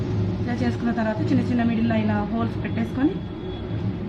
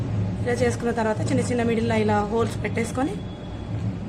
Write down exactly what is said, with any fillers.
ఇలా చేసుకున్న తర్వాత చిన్న చిన్న మిడిల్లో ఇలా హోల్స్ పెట్టేసుకొని